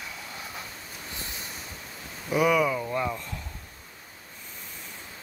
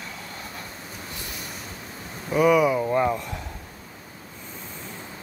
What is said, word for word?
Oh, wow.